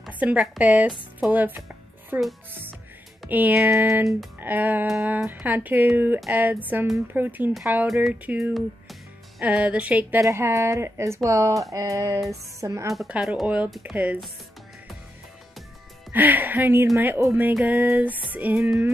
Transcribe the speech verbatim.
some breakfast full of fruits, and uh, had to add some protein powder to uh, the shake that I had, as well as some avocado oil because I need my omegas in